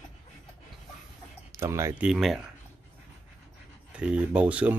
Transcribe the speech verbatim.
Tầm này ti mẹ thì bầu sữa